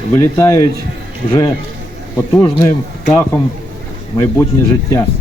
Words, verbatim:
вилітають вже потужним птахом майбутнє життя.